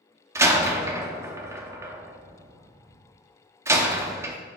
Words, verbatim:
(no speech)